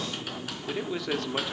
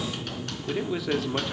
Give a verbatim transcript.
But it was as much